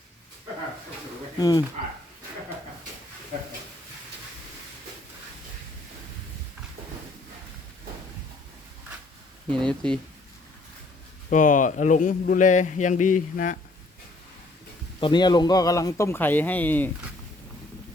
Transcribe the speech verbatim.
อืมนี่นะสิก็อาหลงดูแลอย่างดีนะตอนนี้อาหลงก็กำลังต้มไข่ให้